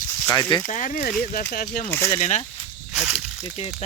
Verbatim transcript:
काय ते तयार नाही झाली, जसं असे मोठे झाले ना त्याचे